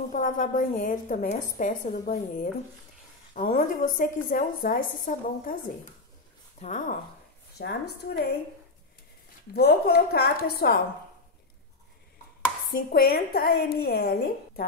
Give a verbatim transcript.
Para lavar banheiro também, as peças do banheiro. Aonde você quiser usar esse sabão caseiro. Tá, ó. Já misturei. Vou colocar, pessoal, cinquenta mililitros, tá?